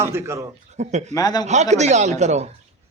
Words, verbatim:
ਆਪਦੇ ਕਰੋ ਮੈਂ ਤਾਂ ਹੱਕ ਦੀ ਗੱਲ ਕਰੋ